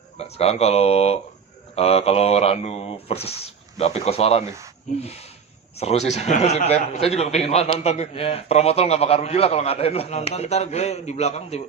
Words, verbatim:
Nah sekarang kalau uh, kalau Ranu versus David Koswara nih, hmm. seru sih sebenarnya. Saya juga kepingin banget nonton nih. Yeah. Promotor nggak bakal rugi lah kalau ngadain lah. Nonton ntar gue di belakang